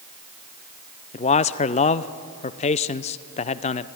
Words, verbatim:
It was her love, her patience that had done it.